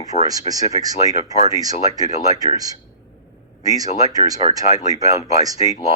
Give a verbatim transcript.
for a specific slate of party-selected electors. These electors are tightly bound by state law